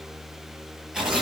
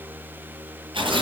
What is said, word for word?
(no speech)